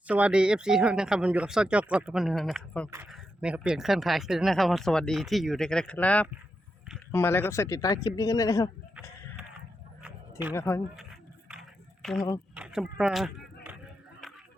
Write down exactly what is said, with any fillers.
สวัสดี เอฟ ซี ทุกท่านนะครับผมอยู่กับซอจอกรมันนะครับผมนี่ครับเปลี่ยนเครื่องถ่ายกันนะครับสวัสดีที่อยู่ด้วยกันครับมาแล้วก็เสร็จติดตามคลิปนี้กันเลยนะครับถึงแล้วน้องจำปา